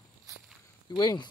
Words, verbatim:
You waiting?